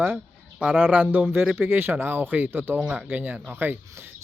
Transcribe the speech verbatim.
Para random verification. Ah, okay, totoo nga, ganyan. Okay.